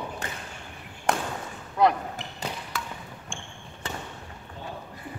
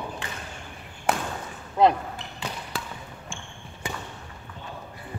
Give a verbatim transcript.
Run.